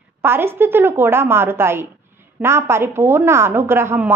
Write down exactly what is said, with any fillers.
పరిస్థితులు కూడా మారుతాయి. నా పరిపూర్ణ అనుగ్రహం